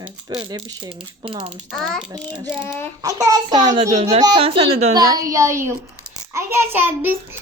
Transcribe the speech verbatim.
Evet, böyle bir şeymiş. Bunu almıştım arkadaşlar. Arkadaşlar sen de döneceksin. Sen, sen de döneceksin. Arkadaşlar biz